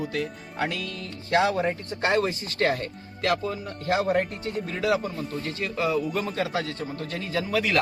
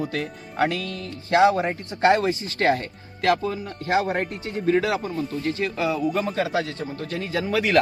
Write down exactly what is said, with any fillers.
होते आणि ह्या व्हरायटीचं काय वैशिष्ट्य आहे ते आपण ह्या व्हरायटीचे जे ब्रीडर आपण म्हणतो, ज्याचे उगमकर्ता ज्याचे म्हणतो, ज्यांनी जन्म दिला